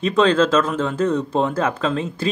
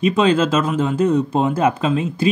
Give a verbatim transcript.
இப்போ இதை தொடர்ந்து வந்து இப்போ வந்து அப்கமிங் த்ரீ